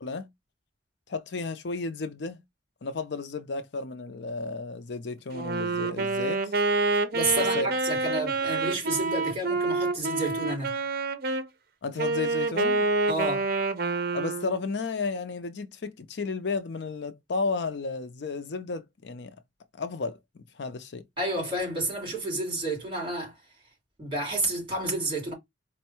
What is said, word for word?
له، تحط فيها شوية زبدة. أنا أفضل الزبدة أكثر من ال- زيت زيتون ولا الز- الزيت. بس بس انا عكسك، انا انا ماليش في الزبده قد كده، ممكن احط زيت زيتون انا. أنت تحط زيت زيتون؟ اه. بس ترى في النهاية يعني إذا جيت تفك تشيل البيض من الطاوة، الز- الزبدة يعني أفضل في هذا الشيء. ايوه فاهم، بس انا بشوف زيت الزيتون، انا بحس طعم زيت الزيتون